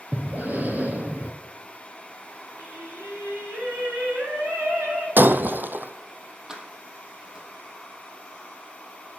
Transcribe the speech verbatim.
(no speech)